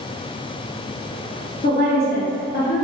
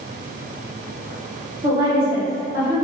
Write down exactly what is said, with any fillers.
So what is this?